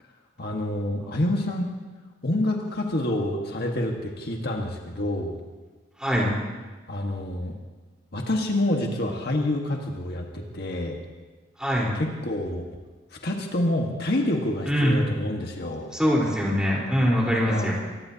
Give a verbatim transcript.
あの、あやむさん、音楽活動をされてるって聞いたんですけど、はい。あの、私も実は俳優活動をやってて、はい。結構、二つとも体力が必要だと思うんうん。ですよ。そうですよね。うん、わかりますよ。はい。